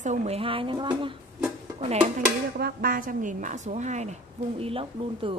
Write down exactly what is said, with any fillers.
Sâu mười hai nha các bác nhá. Con này em thanh lý cho các bác ba trăm nghìn, mã số hai này, vùng inox đun từ